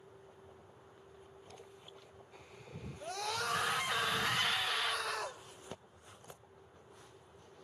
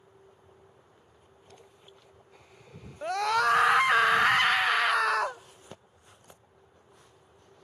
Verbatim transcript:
(no speech)